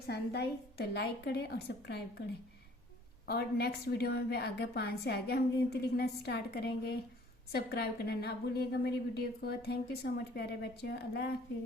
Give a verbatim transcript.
पसंद आई तो लाइक करें और सब्सक्राइब करें। और नेक्स्ट वीडियो में आगे पाँच से आगे हम गिनती लिखना स्टार्ट करेंगे। सब्सक्राइब करना ना भूलिएगा मेरी वीडियो को। थैंक यू सो मच प्यारे बच्चों। अल्लाह हाफिज़।